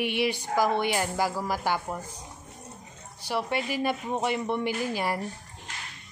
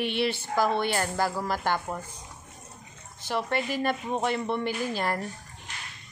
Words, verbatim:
three years pa ho yan bago matapos. So, pwede na po kayong bumili niyan.